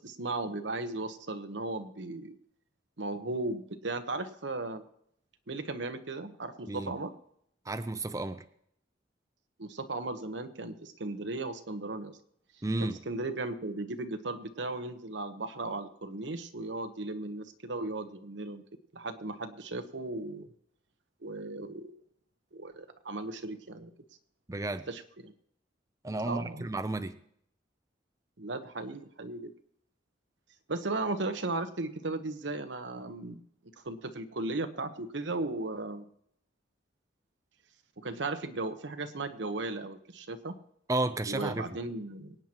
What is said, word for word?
تسمعه بيبقى عايز يوصل ان هو بي... موهوب بتاع. انت عارف آه، مين اللي كان بيعمل كده؟ عارف مصطفى مين؟ عمر؟ عارف مصطفى قمر. مصطفى عمر زمان كان في اسكندريه، واسكندراني اصلا. كان في امم. اسكندريه بيعمل كده، بيجيب الجيتار بتاعه وينزل على البحر او على الكورنيش ويقعد يلم الناس كده ويقعد يغني لهم كده لحد ما حد شافه و... و... وعمل له شريك يعني كده، بجد. اكتشفه يعني. انا اول اه مره اعرف والله. المعلومه دي. لا ده حقيقي حقيقي جدا. بس بقى ما قلتلكش انا عرفت الكتابه دي ازاي. انا كنت في الكليه بتاعتي وكده و... وكان في عارف الجو، في حاجه اسمها الجواله او الكشافه. اه، الكشاف عارفها. وبعدين